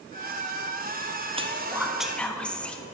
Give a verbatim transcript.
Do you want to know a secret?